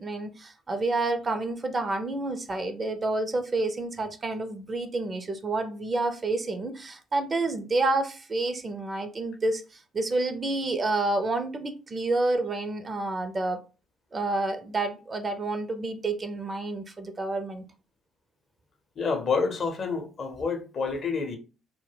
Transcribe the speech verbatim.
when uh, we are coming for the animal side, they're also facing such kind of breathing issues what we are facing, that is they are facing. I think this this will be uh, want to be clear when uh, the uh, that uh, that want to be taken in mind for the government. Yeah, birds often avoid polluted area.